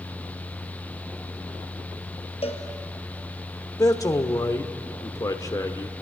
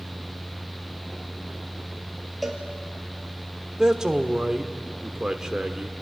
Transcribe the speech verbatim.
That's all right, replied Shaggy.